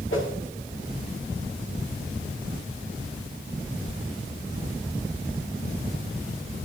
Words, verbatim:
(no speech)